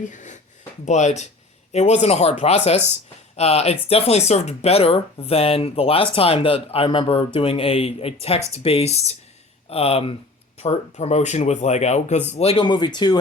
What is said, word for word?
but it wasn't a hard process. Uh, it's definitely served better than the last time that I remember doing a, a text-based um, per- promotion with Lego, because Lego Movie two